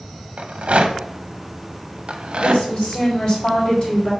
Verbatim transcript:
This was soon responded to by